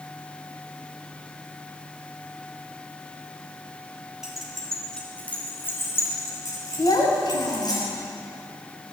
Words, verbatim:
No.